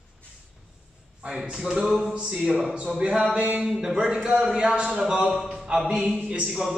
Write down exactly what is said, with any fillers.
Okay, is equal to zero. So we're having the vertical reaction about a B is equal to